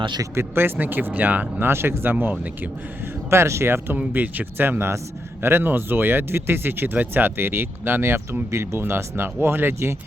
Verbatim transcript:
Наших підписників, для наших замовників. Перший автомобільчик – це в нас Renault Zoe, дві тисячі двадцятий рік. Даний автомобіль був у нас на огляді.